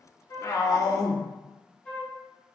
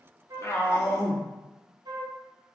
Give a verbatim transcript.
Oh.